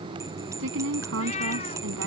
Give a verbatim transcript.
Sickening contrasts and